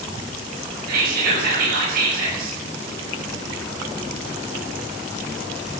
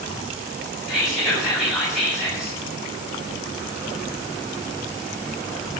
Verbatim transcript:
They still very much need this.